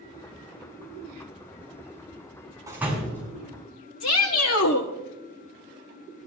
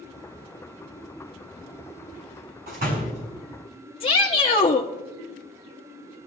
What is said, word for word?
Damn you!